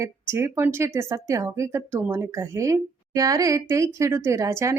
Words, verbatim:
જે પણ છે તે સત્ય હકીકત તું મને કહે. ત્યારે તે ખેડૂતે રાજાને